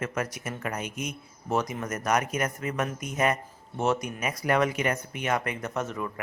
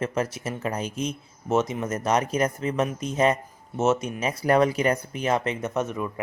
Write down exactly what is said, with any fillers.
Pepper chicken कढ़ाई की बहुत ही मज़ेदार की रेसिपी बनती है, बहुत ही नेक्स्ट लेवल की रेसिपी। आप एक दफ़ा ज़रूर